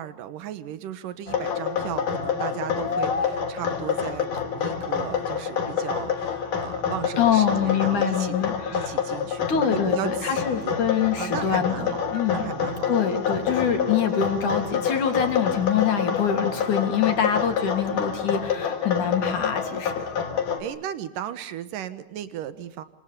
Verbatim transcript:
儿的，我还以为就是说这一百张票可能大家都会差不多在同一个就是比较，呃，旺盛的时哦，间，然明后一起白明白。一起进去，可能会比较对对对，它是挤，分啊，时那还段的，蛮好，那嗯，还蛮好的。对对，就是你也不用着急，其实就在那种情况下也不会有人催你，因为大家都觉得那个楼梯很难爬，其实。诶，那你当时在那那个地方